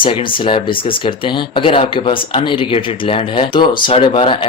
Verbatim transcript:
Second slab discuss करते हैं। अगर आपके पास अनइरिगेटेड लैंड है तो साढ़े बारह